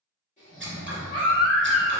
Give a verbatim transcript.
(no speech)